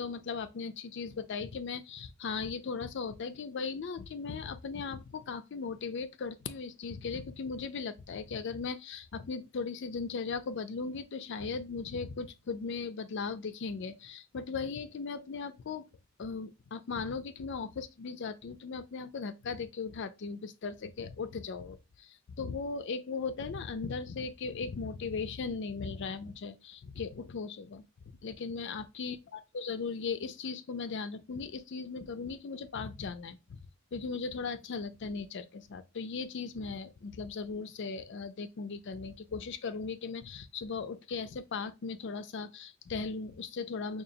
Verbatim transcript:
तो मतलब आपने अच्छी चीज बताई कि मैं, हाँ ये थोड़ा सा होता है कि वही ना कि मैं अपने आप को काफी मोटिवेट करती हूँ इस चीज के लिए, क्योंकि मुझे भी लगता है कि अगर मैं अपनी थोड़ी सी दिनचर्या को बदलूंगी तो शायद मुझे कुछ खुद में बदलाव दिखेंगे। बट वही है कि मैं अपने आप को अ, आप मानोगे कि मैं ऑफिस भी जाती हूँ तो मैं अपने आप को धक्का देके उठाती हूँ बिस्तर से कि उठ जाओ। तो वो एक वो होता है ना अंदर से कि एक मोटिवेशन नहीं मिल रहा है मुझे कि उठो सुबह। लेकिन मैं आपकी बात को जरूर, ये इस चीज को मैं ध्यान रखूंगी, इस चीज में करूंगी कि मुझे पार्क जाना है क्योंकि मुझे थोड़ा अच्छा लगता है नेचर के साथ। तो ये चीज मैं मतलब जरूर से अ, देखूंगी, करने की कोशिश करूंगी कि मैं सुबह उठ के ऐसे पार्क में थोड़ा सा टहलूं, उससे थोड़ा